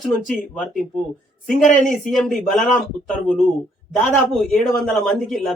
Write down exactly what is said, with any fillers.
నుంచి వర్తింపు. సింగరేణి సీఎండి బలరాం ఉత్తర్వులు. దాదాపు ఏడు వందల మందికి